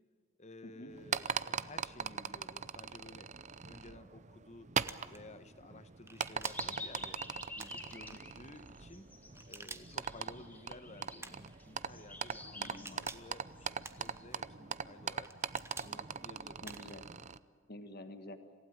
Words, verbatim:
Eee, her şeyini biliyordu. Sadece böyle önceden okuduğu veya işte araştırdığı şeylerden ziyade gezip görüldüğü için eee, çok faydalı bilgiler verdi. Çünkü her yerde bir anlam vardı ve bir şekilde bize hepsini detaylı olarak anlattı Ne diyebilirim. güzel. Ne güzel, ne güzel.